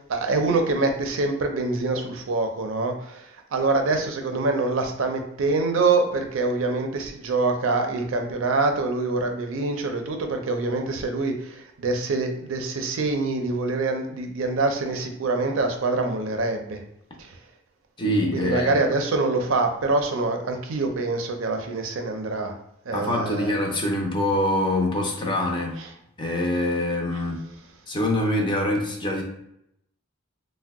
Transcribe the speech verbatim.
è uno che mette sempre benzina sul fuoco, no? Allora adesso secondo me non la sta mettendo perché ovviamente si gioca il campionato e lui vorrebbe vincerlo e tutto, perché ovviamente se lui desse, desse segni di, volere, di, di andarsene sicuramente la squadra mollerebbe. Sì, Quindi eh, magari adesso non lo fa, però sono, anch'io penso che alla fine se ne andrà. ha fatto Eh, dichiarazioni un po', un po' strane. Ehm, secondo me De Laurentiis già